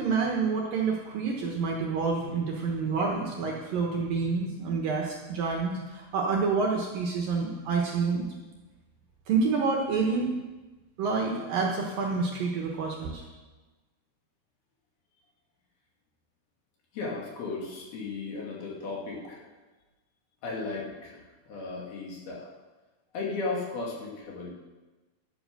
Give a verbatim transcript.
imagine what kind of creatures might evolve in different environments, like floating beings on gas giants, or underwater species on icy moons. Thinking about alien life adds a fun mystery to the cosmos. Yeah, of course. The another topic I like uh, is the idea of cosmic heaven.